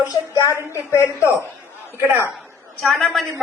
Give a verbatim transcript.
భవిష్యత్ గ్యారంటీ పేరుతో ఇక్కడ చాలా మంది